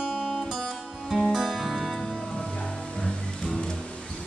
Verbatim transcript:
(no speech)